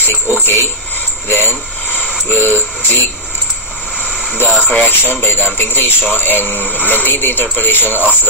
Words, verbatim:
click OK. Then we'll click the correction by damping ratio and maintain the interpolation of the